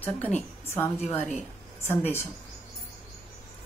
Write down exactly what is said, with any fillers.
చక్కని స్వామిజీ వారి సందేశం.